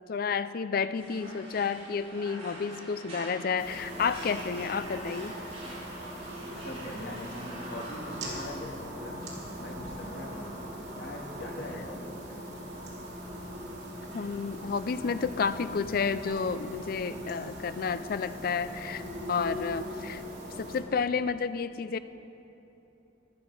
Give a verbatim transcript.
थोड़ा ऐसे ही बैठी थी, सोचा कि अपनी हॉबीज़ को सुधारा जाए। आप कैसे हैं? आप बताइए? सब बढ़िया है। अपनी हॉबी को सुधारा जाए तो मैं कुछ करता नहीं हूँ। क्या है, क्या क्या है हॉबी आपका? हम हॉबीज़ में तो काफ़ी कुछ है जो मुझे अ, करना अच्छा लगता है और अ, सबसे पहले मतलब ये चीज़ें